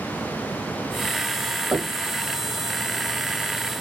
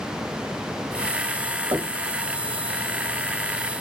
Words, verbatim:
(no speech)